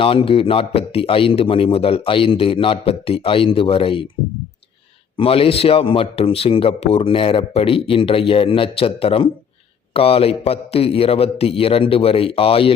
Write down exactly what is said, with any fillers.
நான்கு நாற்பத்தி ஐந்து மணி முதல் ஐந்து நாற்பத்தி ஐந்து வரை. மலேசியா மற்றும் சிங்கப்பூர் நேரப்படி இன்றைய நட்சத்திரம் காலை பத்து இருபத்தி இரண்டு வரை ஆயில்